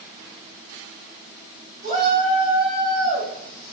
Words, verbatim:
(no speech)